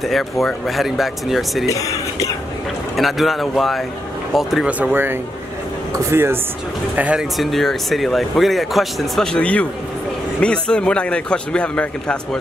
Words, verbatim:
The airport, we're heading back to New York City, and I do not know why all three of us are wearing kufiyas and heading to New York City. Like, we're gonna get questioned, especially you. Me and Slim, we're not gonna get questioned. We have American passports.